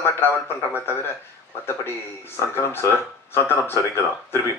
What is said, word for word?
travel பண்றமே தவிர மத்தபடி சந்தனம் சார் சந்தனம் சார் இங்க தான் திருப்பி